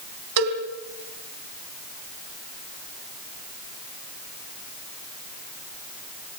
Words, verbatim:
(no speech)